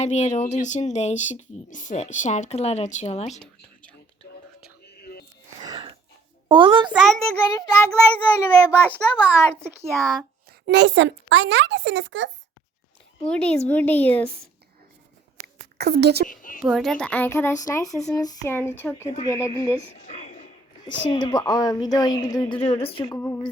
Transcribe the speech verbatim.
bir yer olduğu için değişik şarkılar açıyorlar. Oğlum sen de garip şarkılar söylemeye başlama artık ya. Neyse. Ay neredesiniz kız? Buradayız buradayız. Kız geçip. Bu arada arkadaşlar sesimiz yani çok kötü gelebilir. Şimdi bu videoyu bir durduruyoruz çünkü bu